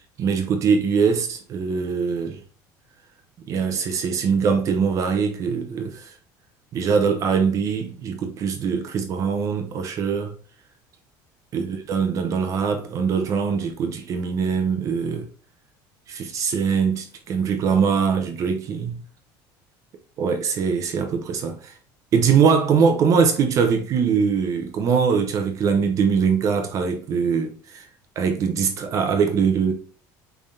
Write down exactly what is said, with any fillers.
Mais du côté U S, euh, il y a- c'est c'est- c'est une gamme tellement variée que euh, déjà dans le R and B, j'écoute plus de Chris Brown, Usher. Euh, dans, dans, dans le rap, underground, j'écoute du Eminem, euh, fifty Cent, du Kendrick Lamar, du Drake. Ouais, c'est c'est à peu près ça. Et dis-moi, comment comment est-ce que tu as vécu le comment euh, tu as vécu l'année deux mille vingt-quatre avec le avec le distra- ah, avec le, le